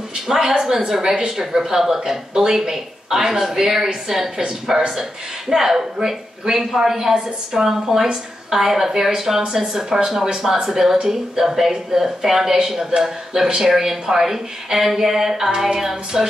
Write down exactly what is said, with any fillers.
My husband's a registered Republican. Believe me, I'm a very centrist person. No, Green Party has its strong points. I have a very strong sense of personal responsibility, the, base, the foundation of the Libertarian Party, and yet I am social.